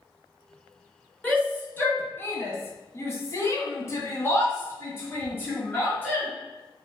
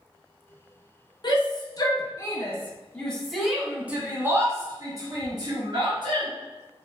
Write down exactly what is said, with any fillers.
Mister Penis, you seem to be lost between two mountains.